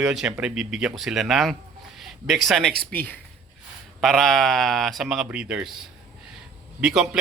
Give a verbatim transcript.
Yun, syempre bibigyan ko sila ng Bexan X P para sa mga breeders. Be complete.